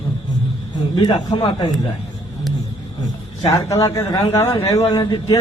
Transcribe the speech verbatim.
બીજા ખમાતા જાય. ચાર કલાકે રંગ આવે ને રવિવાર નથી